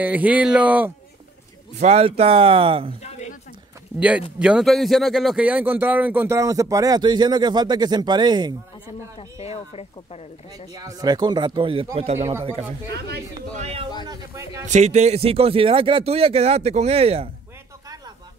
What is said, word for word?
Gilo, falta... Yo, yo no estoy diciendo que los que ya encontraron, encontraron esa pareja. Estoy diciendo que falta que se emparejen. ¿Hacemos café o fresco para el receso? Fresco un rato y después tal vez matar de café. Si, te, si consideras que la tuya, quédate con ella.